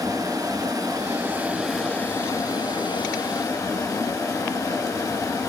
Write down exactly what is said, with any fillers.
(no speech)